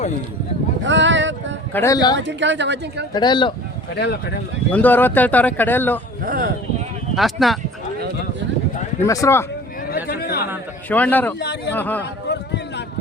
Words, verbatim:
ಕಡೆಯಲ್ಲ ಕಡೆಯಲ್ಲು ಒಂದು ಅರವತ್ತು ಹೇಳ್ತಾವ್ರೆ ಕಡೆಯಲ್ಲು ಹಾಸನ. ನಿಮ್ಮ ಹೆಸರು ಶಿವಣ್ಣರು? ಹಾಂ ಹಾಂ